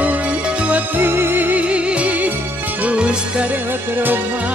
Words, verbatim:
Junto a ti buscaré otro más.